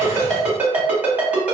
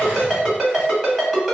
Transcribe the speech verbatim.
(no speech)